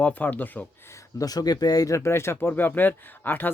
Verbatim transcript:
offer দর্শক দর্শক এই প্রাইসটা পড়বে আপনার আট হাজার